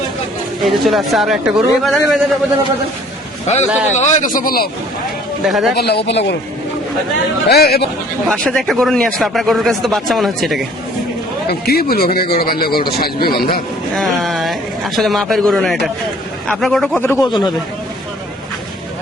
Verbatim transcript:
এই যে চলে আসছে আরো একটা গরু, দেখা যায় পাশে যে একটা গরু নিয়ে আসলো। আপনার গরুর কাছে তো বাচ্চা মনে হচ্ছে, এটাকে কি বলবো? গরুটা সাজবে বান্ধা, আসলে মাপের গরু না এটা। আপনার গরুটা কতটুকু ওজন হবে?